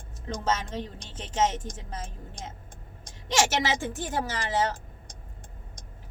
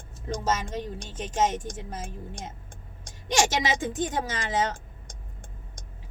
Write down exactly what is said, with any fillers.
โรงพยาบาลก็อยู่นี่ใกล้ๆที่จันมาอยู่เนี่ยเนี่ยจันมาถึงที่ทำงานแล้ว